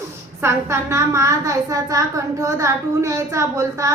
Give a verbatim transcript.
सांगताना मा दायसाचा कंठ दाटून यायचा. बोलता